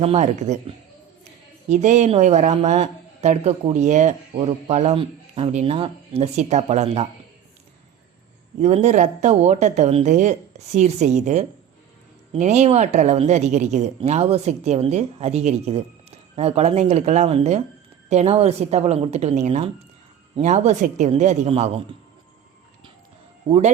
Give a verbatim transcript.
அதிகமாக இருக்குது. இதய நோய் வராமல் தடுக்கக்கூடிய ஒரு பழம் அப்படின்னா இந்த சீத்தாப்பழம்தான். இது வந்து இரத்த ஓட்டத்தை வந்து சீர் செய்யுது, நினைவாற்றலை வந்து அதிகரிக்குது, ஞாபக சக்தியை வந்து அதிகரிக்குது. குழந்தைங்களுக்கெல்லாம் வந்து தினம் ஒரு சீத்தாப்பழம் கொடுத்துட்டு வந்தீங்கன்னா ஞாபக சக்தி வந்து அதிகமாகும். உடல்